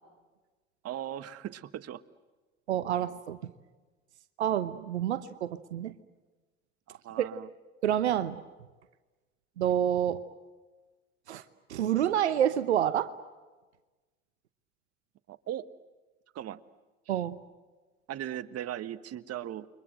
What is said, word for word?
어, 좋아, 좋아. 어, 알았어. 아, 못 맞출 것 같은데? 아, 그러면 너 브루나이의 수도 알아? 어, 어? 잠깐만. 어. 아니, 내- 내가 이게 진짜로